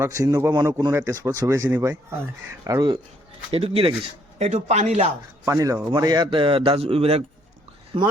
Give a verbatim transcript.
চিনি নোপোৱা মানুহ কোনো নাই তেজপুৰত চবেই চিনি পায় আৰু এইটো কি ৰাখিছে এইটো পানীলাও পানীলাও আমাৰ ইয়াত দাজবিলাক